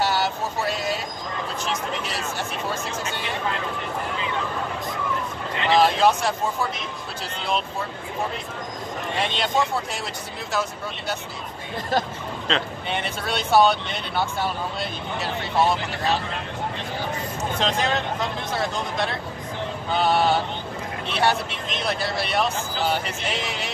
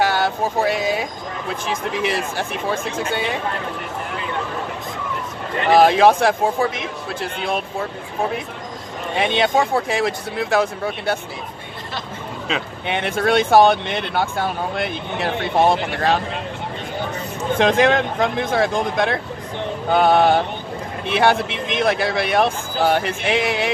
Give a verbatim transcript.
Uh, four four A A, which used to be his S E four sixty-six A A. Uh, you also have four four B, which is the old four B. And you have four four K, which is a move that was in Broken Destiny. And it's a really solid mid. It knocks down a normal hit. You can get a free follow-up on the ground. So his run moves are a little bit better. Uh, he has a B V like everybody else. Uh, his A A A